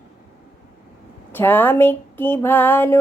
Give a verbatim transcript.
ఝామెక్కి Bhanu